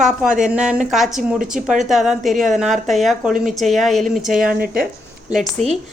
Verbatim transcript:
பார்ப்போம் அது என்னன்னு காய்ச்சி முடித்து பழுத்தாதான் தெரியும் அது நார்த்தையா கொழுமிச்சையா எலுமிச்சையான்னுட்டு. Let's see.